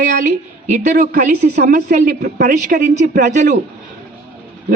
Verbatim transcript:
చేయాలి. ఇద్దరు కలిసి సమస్యల్ని పరిష్కరించి ప్రజలు